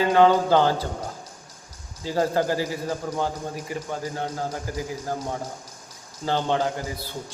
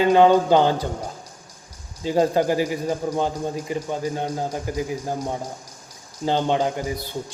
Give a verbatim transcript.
ਨਾਲੋਂ ਦਾਨ ਚੰਗਾ। ਜੇਕਰ ਤਾਂ ਕਦੇ ਕਿਸੇ ਦਾ ਪਰਮਾਤਮਾ ਦੀ ਕਿਰਪਾ ਦੇ ਨਾਲ ਨਾ ਤਾਂ ਕਦੇ ਕਿਸੇ ਦਾ ਮਾੜਾ ਨਾ ਮਾੜਾ ਕਦੇ ਸੋਚ